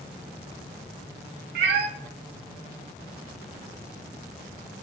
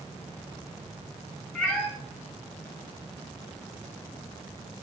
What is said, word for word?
(no speech)